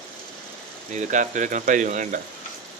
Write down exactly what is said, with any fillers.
ഇത് കറക്റ്റ് വെക്കണ പരിവം കണ്ട